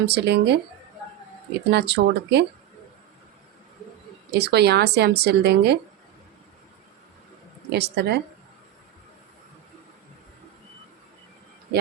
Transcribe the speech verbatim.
से लेंगे, इतना छोड़ के इसको यहाँ से हम सिल देंगे इस तरह।